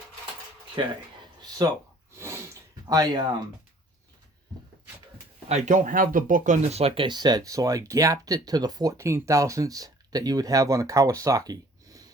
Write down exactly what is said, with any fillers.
Okay, so I um I don't have the book on this, like I said, so I gapped it to the fourteen thousandths that you would have on a Kawasaki.